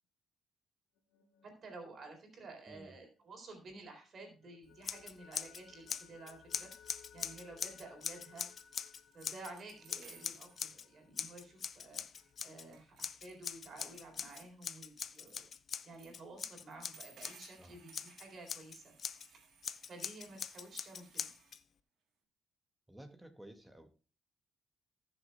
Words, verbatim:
حتى لو على فكرة إمم. آآ التواصل بين الأحفاد دي دي حاجة من العلاجات للإخداد على فكرة، يعني هي لو جات لأولادها فده علاج ل للأب يعني إن هو يشوف آآ آآ أحفاده ويتع ويلعب معاهم ويت يعني يتواصل معاهم بأ بأي شكل دي صح. دي حاجة كويسة، فليه هي ما تحاولش تعمل كده؟ والله فكرة كويسة أوي.